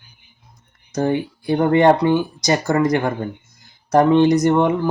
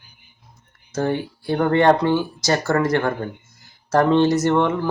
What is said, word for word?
তো এভাবেই আপনি চেক করে নিতে পারবেন। তা আমি এলিজিবল